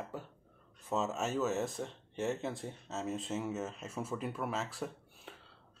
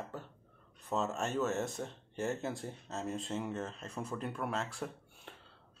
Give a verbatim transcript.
for iOS. Here you can see I'm using uh, iPhone fourteen Pro Max.